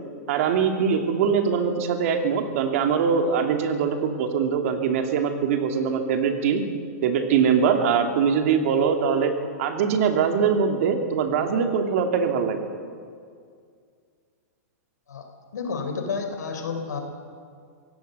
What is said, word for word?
আর আমি কি ফুটবল নিয়ে তোমার মতের সাথে একমত, কারণ কি আমারও আর্জেন্টিনা দলটা খুব পছন্দ, কারণ কি মেসি আমার খুবই পছন্দ, আমার favourite team, favourite team member. আর তুমি যদি বলো তাহলে আর্জেন্টিনা ব্রাজিলের মধ্যে তোমার ব্রাজিলের কোন খেলোয়াড়টাকে ভালো লাগে? আহ, দেখো আমি তো প্রায় আহ, সব